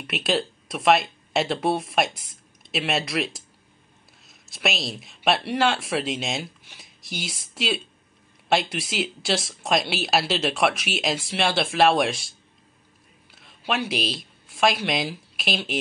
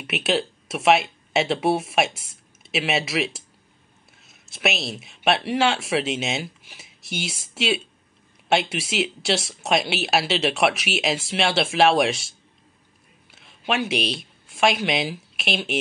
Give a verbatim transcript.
picket to fight at the bullfights in Madrid, Spain, but not Ferdinand. He still liked to sit just quietly under the court tree and smell the flowers. One day, five men came in